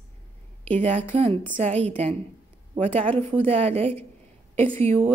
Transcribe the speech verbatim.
إذا كنت سعيدا وتعرف ذلك if you